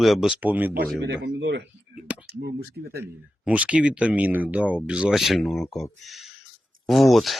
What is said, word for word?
без помидоров. Да. Помидоры, ну, мужские витамины. Мужские витамины, да, обязательно. А как? Вот.